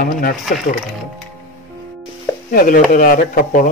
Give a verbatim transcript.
നമ്മൾ നട്ട്സ് ഇട്ട് കൊടുക്കുന്നത്. അതിലോട്ട് ഒരു അര കപ്പോളം